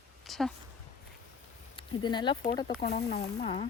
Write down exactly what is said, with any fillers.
ಛ ಇದನ್ನೆಲ್ಲ ಫೋಟೋ ತೊಗೊಂಡೋಗಿ ನಮ್ಮಮ್ಮ